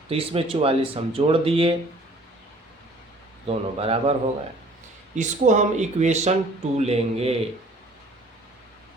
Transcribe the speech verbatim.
तो इसमें चौवालीस हम जोड़ दिए, दोनों बराबर हो गए। इसको हम इक्वेशन टू लेंगे।